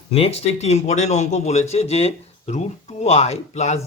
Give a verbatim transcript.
next একটি important অঙ্ক বলেছে যে রুট টু আই প্লাস